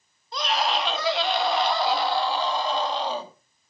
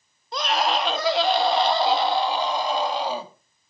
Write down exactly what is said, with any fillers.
(no speech)